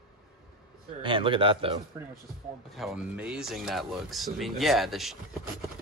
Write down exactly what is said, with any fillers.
Man, look at that though. This is pretty much just four. Look how amazing that looks. I mean, yeah, the sh